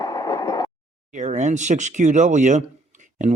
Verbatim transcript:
Here, N six Q W, and